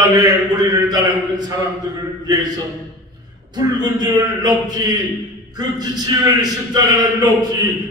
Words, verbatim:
내 우리를 따라오는 사람들을 위해서 붉은 줄을 높이 그 기치를 십자가를 높이